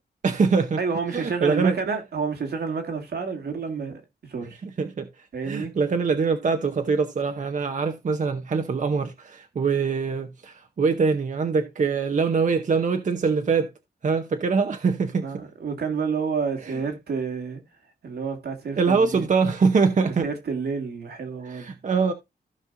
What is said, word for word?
ايوه، هو مش هيشغل الاغاني المكنه هو مش هيشغل المكنه في شعرك غير لما جورج. فاهمني؟ الاغاني القديمه بتاعته خطيره الصراحه. انا عارف مثلا حلف القمر و... وايه تاني عندك؟ آه، لو نويت لو نويت تنسى اللي فات، ها فاكرها؟ آه، وكان بقى اللي هو سهرت، اللي هو بتاع سهرة الهوى الليل. سلطان. سهرة الليل حلوة برضه. اه